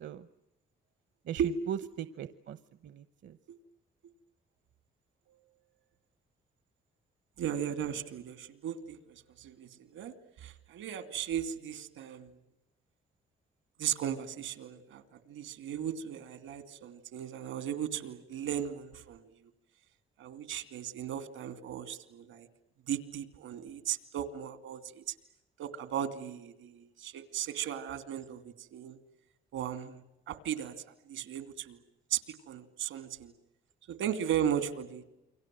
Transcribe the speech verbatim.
So they should both take responsibilities. Yeah, yeah, that's true. They should both take responsibility. Well, I really appreciate this time, this conversation. At, at least you were able to highlight some things, and I was able to learn more from you. I wish there's enough time for us to like dig deep on it, talk more about it, talk about the the se- sexual harassment of a teen. But I'm happy that at least we're able to speak on something. So thank you very much for the